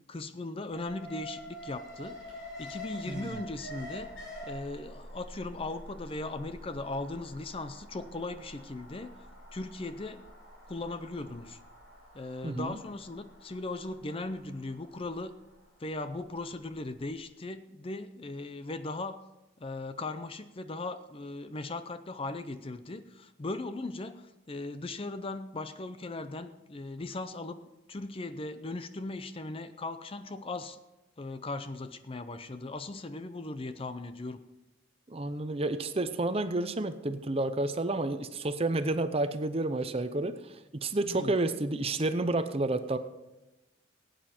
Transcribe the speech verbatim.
kısmında önemli bir değişiklik yaptı. iki bin yirmi öncesinde e, atıyorum Avrupa'da veya Amerika'da aldığınız lisansı çok kolay bir şekilde Türkiye'de kullanabiliyordunuz. E, hı hı. Daha sonrasında Sivil Havacılık Genel Müdürlüğü bu kuralı veya bu prosedürleri değiştirdi e, ve daha e, karmaşık ve daha e, meşakkatli hale getirdi. Böyle olunca e, dışarıdan, başka ülkelerden e, lisans alıp Türkiye'de dönüştürme işlemine kalkışan çok az e, karşımıza çıkmaya başladı. Asıl sebebi budur diye tahmin ediyorum. Anladım. Ya ikisi de sonradan görüşemedik de bir türlü arkadaşlarla ama işte sosyal medyadan takip ediyorum aşağı yukarı. İkisi de çok hevesliydi. İşlerini bıraktılar hatta.